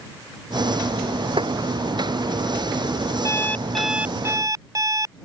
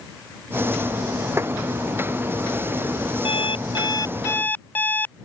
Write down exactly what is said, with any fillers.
(no speech)